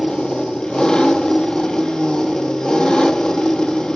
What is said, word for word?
(no speech)